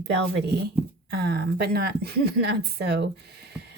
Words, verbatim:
velvety, um, but not, not so